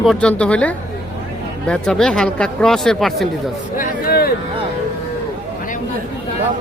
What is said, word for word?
পর্যন্ত হলে বেচাবে, হালকা ক্রসের পার্সেন্টেজ আছে।